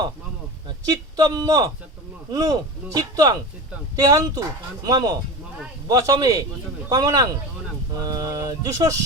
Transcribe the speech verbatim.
চিত্তম্ম নু চিত্তং তেহান্তু মম বসমে কমনাং জুষস্য